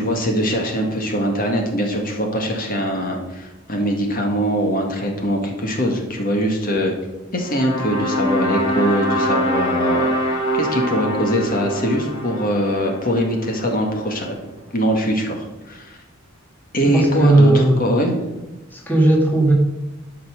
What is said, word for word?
Moi, c'est de chercher un peu sur Internet. Bien sûr, tu ne vas pas chercher un, un médicament ou un traitement ou quelque chose. Tu vas juste euh, essayer un peu de savoir les causes, de savoir euh, qu'est-ce qui pourrait causer ça. C'est juste pour, euh, pour éviter ça dans le prochain, dans le futur. Et Parce quoi que, d'autre quoi, ouais. Ce que j'ai trouvé